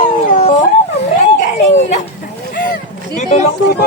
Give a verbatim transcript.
Ang galing na. Dito lang dito.